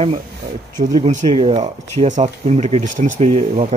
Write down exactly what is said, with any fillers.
चौधरी गुंड से छः या सात किलोमीटर के डिस्टेंस पे ये वाक़ा